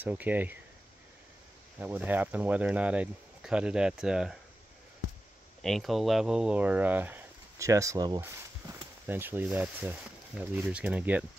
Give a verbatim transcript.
It's okay. That would happen whether or not I'd cut it at uh, ankle level or uh, chest level. Eventually that, uh, that leader's going to get